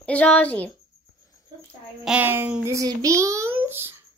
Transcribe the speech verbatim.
This is Ozzy. And this is Beans.